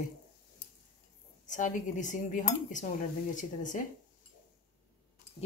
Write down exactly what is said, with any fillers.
सारी ग्रीसिंग भी हम इसमें उलट देंगे अच्छी तरह से।